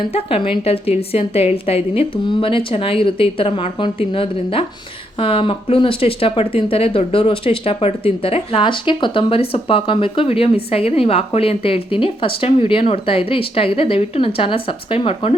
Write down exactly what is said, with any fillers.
ಅಂತ ಕಮೆಂಟಲ್ಲಿ ತಿಳಿಸಿ ಅಂತ ಹೇಳ್ತಾ ಇದ್ದೀನಿ. ತುಂಬಾ ಚೆನ್ನಾಗಿರುತ್ತೆ ಈ ಥರ ಮಾಡ್ಕೊಂಡು ತಿನ್ನೋದ್ರಿಂದ. ಮಕ್ಕಳು ಅಷ್ಟೇ ಇಷ್ಟಪಟ್ಟು ತಿಂತಾರೆ, ದೊಡ್ಡವರು ಅಷ್ಟೇ ಇಷ್ಟಪಟ್ಟು ತಿಂತಾರೆ. ಲಾಸ್ಟ್ಗೆ ಕೊತ್ತಂಬರಿ ಸೊಪ್ಪು ಹಾಕೊಬೇಕು. ವಿಡಿಯೋ ಮಿಸ್ ಆಗಿದೆ, ನೀವು ಹಾಕೊಳ್ಳಿ ಅಂತ ಹೇಳ್ತೀನಿ. ಫಸ್ಟ್ ಟೈಮ್ ವಿಡಿಯೋ ನೋಡ್ತಾ ಇದ್ರೆ ಇಷ್ಟ ಆಗಿದೆ ದಯವಿಟ್ಟು ನನ್ನ ಚಾನಲ್ ಸಬ್ಸ್ಕ್ರೈಬ್ ಮಾಡ್ಕೊಂಡು